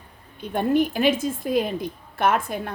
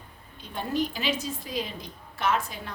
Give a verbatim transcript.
ఇవన్నీ ఎనర్జీసే అండి. కార్డ్స్ అయినా